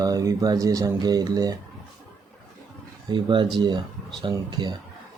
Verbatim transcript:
વિભાજ્ય સંખ્યા એટલે વિભાજ્ય સંખ્યા